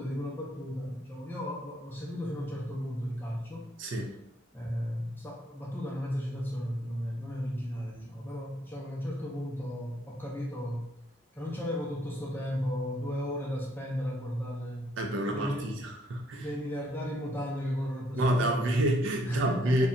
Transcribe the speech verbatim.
Dico una battuta, diciamo, io ho, ho seguito fino a un certo punto il calcio, sì. eh, sta, battuta una mezza citazione perché non è, non è originale, diciamo, però diciamo, a un certo punto ho capito che non c'avevo tutto sto tempo, due ore da spendere a guardare eh, per una partita dei miliardari in mutande che corrono. No, davvero, davvero.